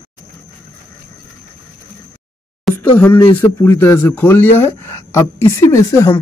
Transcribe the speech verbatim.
दोस्तों हमने इसे पूरी तरह से खोल लिया है। अब इसी में से हम